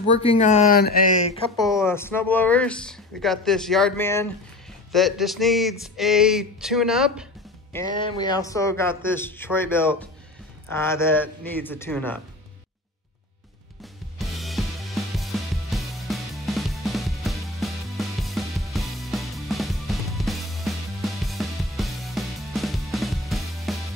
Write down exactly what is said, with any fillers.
Working on a couple of snow blowers. We got this Yardman that just needs a tune-up, and we also got this Troy-Bilt uh, that needs a tune-up.